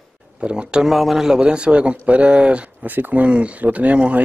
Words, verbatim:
Para mostrar más o menos la potencia voy a comparar así como lo teníamos ahí.